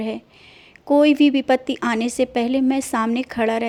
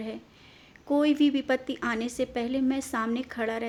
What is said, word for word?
है। कोई भी विपत्ति आने से पहले मैं सामने खड़ा रह